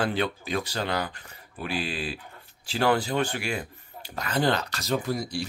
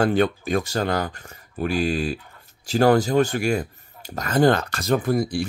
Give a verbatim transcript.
역, 역사나 우리 지나온 세월 속에 많은 가슴 아픈 일